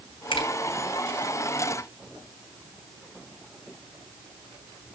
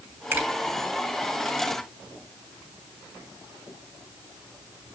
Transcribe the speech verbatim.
(no speech)